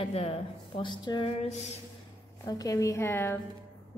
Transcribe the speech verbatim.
The posters. Okay, we have